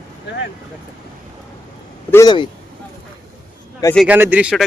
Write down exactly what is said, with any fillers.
দিয়ে যাবি গাইস, এখানে দৃশ্যটা